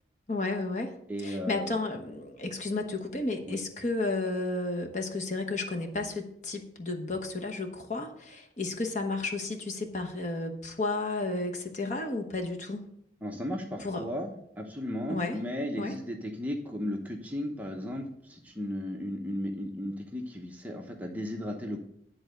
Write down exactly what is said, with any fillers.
Ouais, ouais, ouais. Et Mais heu attends, hem, excuse-moi de te couper, mais oui. est-ce que, heu, parce que c'est vrai que je connais pas ce type de box-là, je crois. Est-ce que ça marche aussi, tu sais, par, heu, poids, heu, et cetera ou pas du tout? Alors ça marche par Pour, poids, absolument, ouais, mais il ouais. existe des techniques comme le cutting, par exemple. C'est une, une une mé une une technique qui vise en fait à déshydrater le